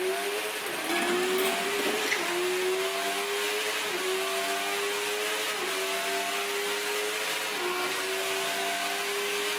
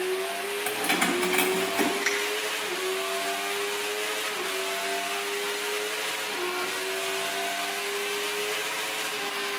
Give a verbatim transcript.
(no speech)